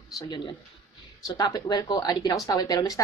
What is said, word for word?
So, yun yun. So, top, well ko, uh, di pinaka towel, pero nag